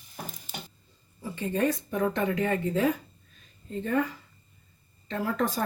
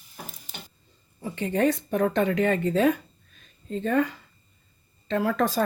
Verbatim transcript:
Okay guys, paratha ready ಆಗಿದೆ. ಈಗ tomato sauce